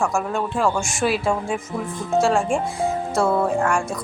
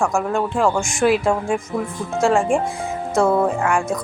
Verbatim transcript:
সকালবেলা উঠে অবশ্যই এটা আমাদের ফুল ফুটতে লাগে। তো আর দেখো